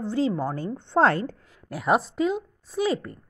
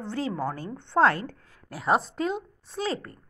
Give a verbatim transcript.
Every morning find Neha still sleeping.